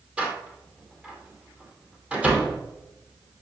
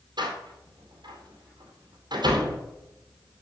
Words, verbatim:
(no speech)